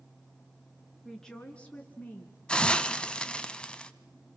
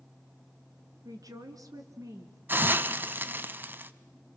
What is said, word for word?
Rejoice with me.